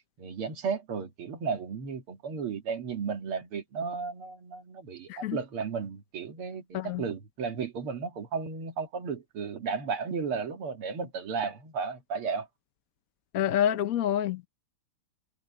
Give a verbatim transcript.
để giám sát, rồi kiểu lúc nào cũng như cũng có người đang nhìn mình làm việc, nó nó nó, nó bị áp lực, làm mình kiểu cái, cái chất lượng làm việc của mình nó cũng không không có được đảm bảo như là lúc mà để mình tự làm, không phải phải vậy không? Ờ, ờ, đúng rồi.